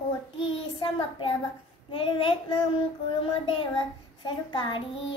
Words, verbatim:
कोटि समप्रभ निर्विघ्नं कुरु मदेव सर्वकार्येषु